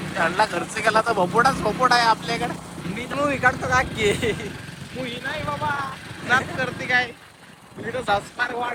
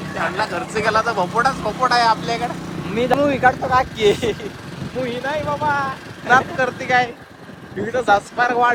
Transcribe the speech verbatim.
त्यांना खर्च केला तर भपोटाच भपोट आहे आपल्याकडे. मी तर मूवी काढतो बाकी मूवी नाही बाबा करते काय तुम्ही तर संस्कार वाढ